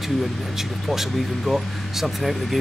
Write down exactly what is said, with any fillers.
two and, and should have possibly even got something out of the game.